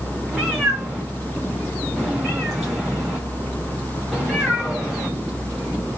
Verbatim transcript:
(no speech)